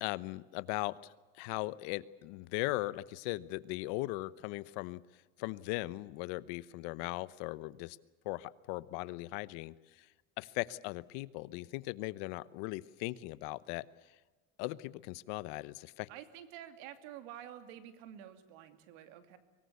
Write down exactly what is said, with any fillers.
um, about how it they're like you said, the, the odor coming from from them, whether it be from their mouth or just poor hy- poor bodily hygiene, affects other people. Do you think that maybe they're not really thinking about that? Other people can smell that it's affecting. I think that after a while they become nose blind to it, okay?